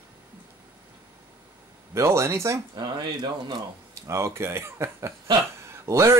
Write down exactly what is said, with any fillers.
Bill, anything? I don't know. Okay. Larry